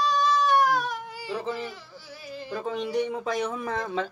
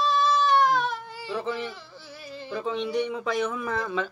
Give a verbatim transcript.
Pero kung pero kung hindi mo payuhon ma, ma